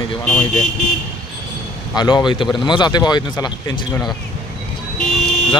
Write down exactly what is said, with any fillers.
माहिती मला माहिती आहे. आलो बाबा इथंपर्यंत, मग जाते बाबा इथनं. चला टेन्शन घेऊ नका.